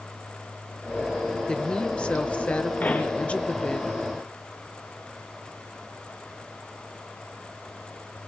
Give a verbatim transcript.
Then he himself sat upon the edge of the bed.